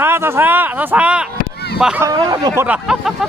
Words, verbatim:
ช้าช้าช้าช้าบ้าโดดอ่ะ